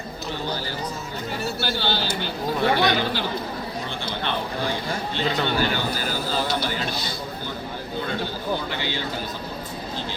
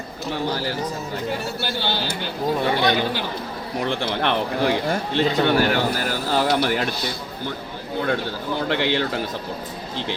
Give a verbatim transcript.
മുകളിലത്തെ ആ ഓക്കെ മതി അടുത്ത് നമ്മുടെ കയ്യിലോട്ടങ്ങ് സപ്പോർട്ട് ഈ കൈ